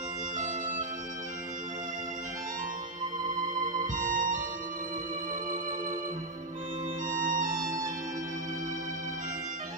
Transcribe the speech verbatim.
(no speech)